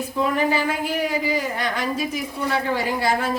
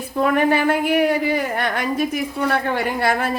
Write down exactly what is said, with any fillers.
ടീസ്പൂണിനാണെങ്കിൽ ഒരു അഞ്ച് ടീസ്പൂണൊക്കെ വരും. കാരണം